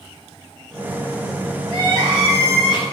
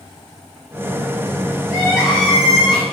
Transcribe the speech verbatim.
(no speech)